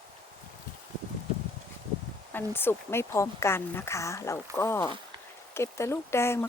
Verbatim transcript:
มันสุกไม่พร้อมกันนะคะเราก็เก็บแต่ลูกแดงมา